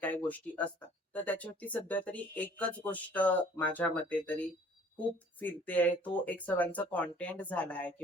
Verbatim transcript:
काही गोष्टी असतात. तर त्याच्यावरती सध्या तरी एकच गोष्ट माझ्या मते तरी खूप फिरते आहे. तो एक सगळ्यांचा कॉन्टेंट झाला आहे.